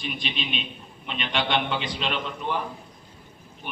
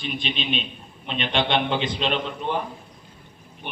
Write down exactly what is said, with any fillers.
Cincin ini menyatakan bagi saudara berdua